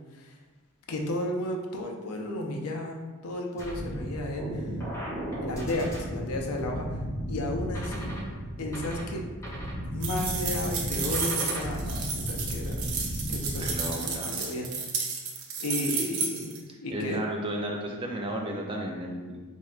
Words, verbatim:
que todo el pueblo, todo el pueblo lo humillaba, todo el pueblo se reía de él, la aldea, pues, la aldea esa de la hoja, y aún así, el Sasuke más le daba y peor le tocaba, que era, que se estaba bastante bien, y, y, y el que... Naruto, el Naruto se termina volviendo también